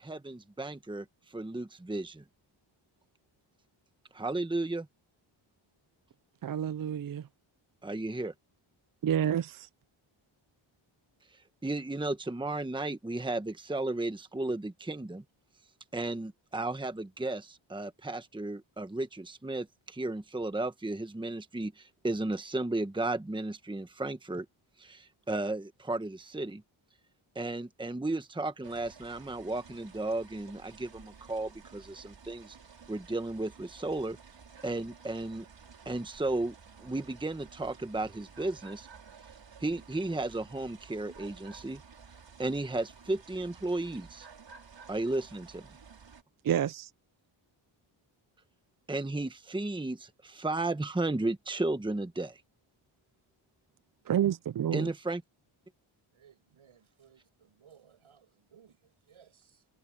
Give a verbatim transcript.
heaven's banker for Luke's vision. Hallelujah. Hallelujah. Are you here? Yes. You, you know, tomorrow night we have Accelerated School of the Kingdom, and I'll have a guest, uh, Pastor uh, Richard Smith here in Philadelphia. His ministry is an Assembly of God ministry in Frankfurt, uh, part of the city. And and we was talking last night. I'm out walking the dog, and I give him a call because of some things we're dealing with with solar. And and and so we begin to talk about his business. He he has a home care agency, and he has fifty employees. Are you listening to me? Yes. And he feeds five hundred children a day. Praise the Lord. In the Frank. Amen. Praise the Lord. Hallelujah. Yes.